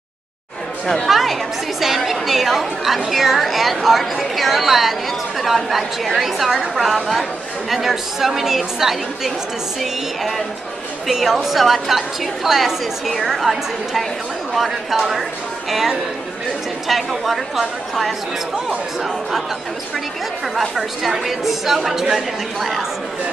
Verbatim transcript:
Hi, I'm Suzanne McNeil. I'm here at Art of the Carolinas, put on by Jerry's Artorama, and there's so many exciting things to see and feel. So I taught two classes here on Zentangle and watercolor, and the Zentangle watercolor class was full, so I thought that was pretty good for my first time. We had so much fun in the class.